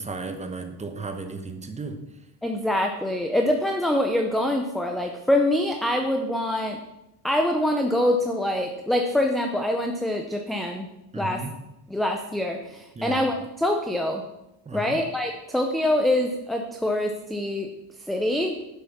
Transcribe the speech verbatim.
five and I don't have anything to do. Exactly. It depends on what you're going for. Like for me, I would want I would want to go to like like for example, I went to Japan last Mm-hmm. last year and I Yeah. went to Tokyo, Uh-huh. right? Like Tokyo is a touristy city.